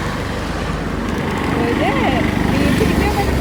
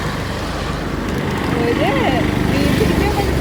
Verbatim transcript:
Öyle mi?